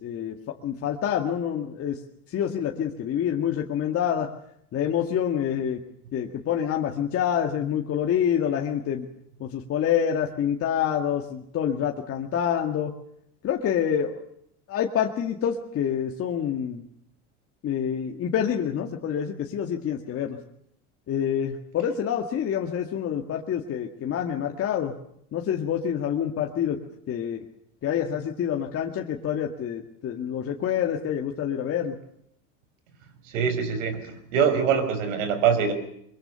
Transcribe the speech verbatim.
eh, fa- faltar, ¿no? No, es, sí o sí la tienes que vivir, muy recomendada. La emoción eh, que, que ponen ambas hinchadas es muy colorido, la gente con sus poleras, pintados, todo el rato cantando. Creo que hay partiditos que son eh, imperdibles, ¿no? Se podría decir que sí o sí tienes que verlos. Eh, por ese lado, sí, digamos, es uno de los partidos que, que más me ha marcado. No sé si vos tienes algún partido que, que hayas asistido a una cancha que todavía te, te lo recuerdes, que haya gustado ir a verlo. Sí, sí, sí, sí. Yo igual pues en, en La Paz he ido